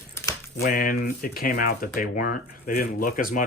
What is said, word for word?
when it came out that they weren't, they didn't look as much